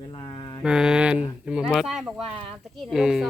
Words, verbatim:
เวลาแมนมามัดใช่บอกว่าตะกี้ในโลก